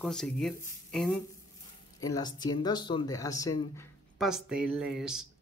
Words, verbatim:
conseguir en, en las tiendas donde hacen pasteles,